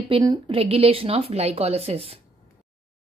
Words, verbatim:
in regulation of glycolysis.